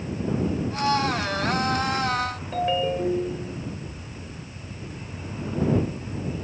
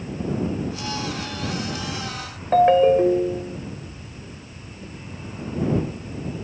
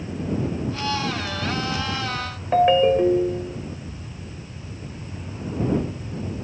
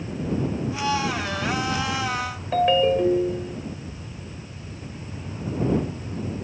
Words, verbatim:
(no speech)